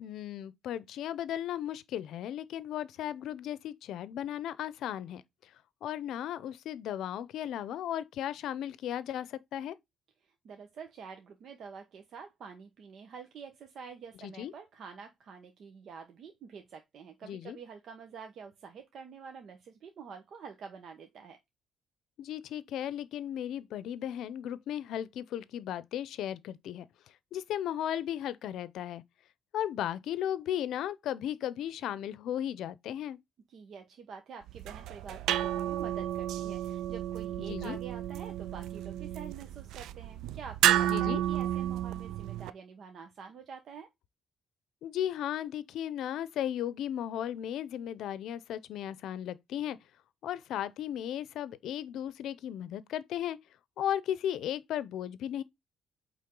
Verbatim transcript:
हम्म पर्चियाँ बदलना मुश्किल है, लेकिन व्हाट्सएप ग्रुप जैसी चैट बनाना आसान है। और ना उससे दवाओं के अलावा और क्या शामिल किया जा सकता है? दरअसल चैट ग्रुप में दवा के साथ पानी पीने, हल्की एक्सरसाइज या जी समय जी। पर खाना खाने की याद भी भेज सकते हैं। जी कभी जी। कभी हल्का मजाक या उत्साहित करने वाला मैसेज भी माहौल को हल्का बना देता है। जी ठीक है, लेकिन मेरी बड़ी बहन ग्रुप में हल्की फुल्की बातें शेयर करती है, जिससे माहौल भी हल्का रहता है। और बाकी लोग भी ना कभी कभी शामिल हो ही जाते हैं। जी, ये अच्छी बात है, आपकी बहन परिवार को जोड़ने में मदद करती है। जब कोई जी एक जी। आगे आता है तो बाकी लोग भी सहज महसूस करते हैं। क्या आपको जी लगता जी। है कि ऐसे माहौल में जिम्मेदारियां निभाना आसान हो जाता है? जी हाँ, देखिए ना, सहयोगी माहौल में जिम्मेदारियां सच में आसान लगती हैं। और साथ ही में सब एक दूसरे की मदद करते हैं और किसी एक पर बोझ भी नहीं